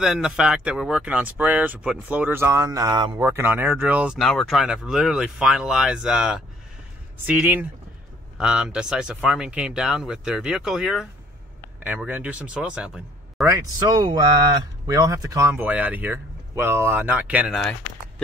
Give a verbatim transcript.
than the fact that we're working on sprayers, we're putting floaters on, um, working on air drills. Now we're trying to literally finalize uh, seeding. Um, Decisive Farming came down with their vehicle here, and we're going to do some soil sampling. All right, so uh, we all have to convoy out of here. Well, uh, not Ken and I.